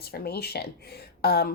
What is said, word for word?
transformation. Um,